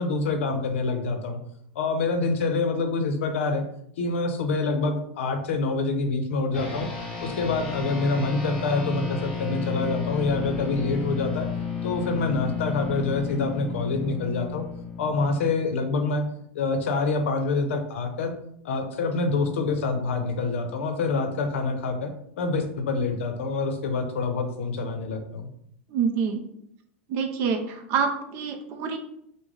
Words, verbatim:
दूसरे काम करने लग जाता हूँ। और मेरा दिनचर्या मतलब कुछ इस प्रकार है कि मैं सुबह लगभग आठ से नौ बजे के बीच में उठ जाता हूँ। उसके बाद अगर मेरा मन करता है तो मैं कसरत करने चला जाता हूँ, या अगर कभी लेट हो जाता है तो फिर मैं नाश्ता खाकर जो है सीधा अपने कॉलेज निकल जाता हूँ, और वहाँ से लगभग मैं अ, चार या पाँच बजे तक आकर अ, फिर अपने दोस्तों के साथ बाहर निकल जाता हूँ, और फिर रात का खाना खाकर मैं बिस्तर पर लेट जाता हूँ और उसके बाद थोड़ा बहुत फ़ोन चलाने लगता हूँ। जी। देखिए, आपकी पूरी